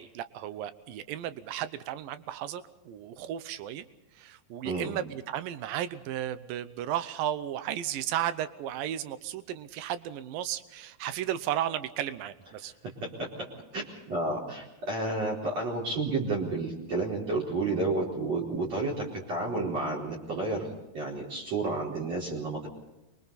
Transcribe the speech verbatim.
لأ، هو يا إمّا بيبقى حد بيتعامل معاك بحَذَر وخوف شوية، ويا إمّا إمم. بيتعامل معاك ب ب براحة وعايز يساعدك وعايز مبسوط إن في حد من مصر حفيد الفراعنة بيتكلّم معاه بس. آه. آآ ط أنا مبسوط جدًا بالكلام اللي أنت قُلته لي دوّة و وطريقتك في التعامل مع إنّك تغيّر يعني الصورة عند الناس النمطية